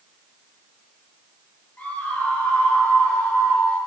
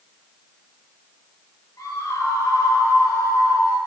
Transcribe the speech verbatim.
(no speech)